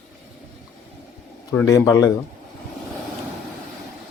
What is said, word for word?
చూడండి, ఏం పడలేదు.